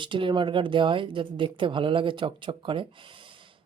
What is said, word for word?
স্টিলের মাঠগার্ড দেওয়া হয় যাতে দেখতে ভালো লাগে, চকচক করে।